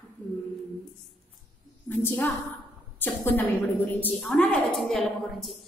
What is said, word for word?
మంచిగా చెప్పుకుందాం ఇవిడి గురించి. అవునా లేదా చిందేళ్ళమ్మ గురించి?